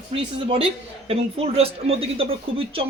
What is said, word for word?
free সাইজের body এবং ফুল ড্রেসের মধ্যে কিন্তু আপনারা খুবই চমৎকার